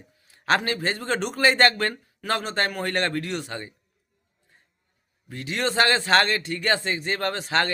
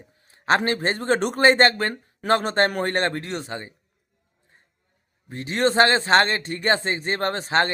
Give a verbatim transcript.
আপনি ফেসবুকে ঢুকলেই দেখবেন নগ্নতায় মহিলারা ভিডিও ছাড়ে ভিডিও ছাড়ে ছাড়ে ঠিক আছে যেভাবে ছাড়ে